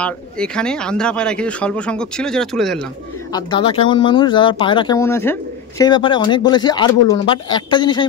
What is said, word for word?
আর এখানে আন্ধ্রা পায়রা কিছু স্বল্প সংখ্যক ছিল যেটা তুলে ধরলাম। আর দাদা কেমন মানুষ, দাদার পায়রা কেমন আছে সেই ব্যাপারে অনেক বলেছি, আর বলবো না। বাট একটা জিনিস আমি